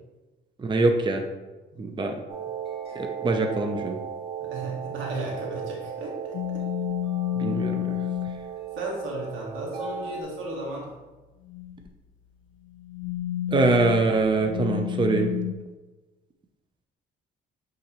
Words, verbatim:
Ha, yok ya. Ben e, bacak falan düşünüyorum. Ne alaka bacak? Bilmiyorum ya. Sen sor bir tane daha. Sonuncuyu da sor o zaman. Ee, tamam sorayım.